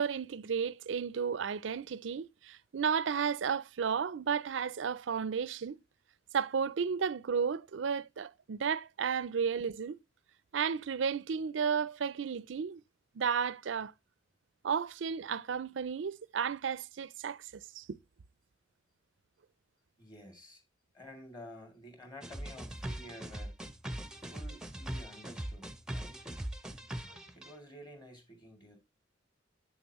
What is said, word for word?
integrates into identity not as a flaw but as a foundation, supporting the growth with depth and realism and preventing the fragility that uh, often accompanies untested success. Yes, and uh, the anatomy of fear uh, fully understood, right? It was really nice speaking to you.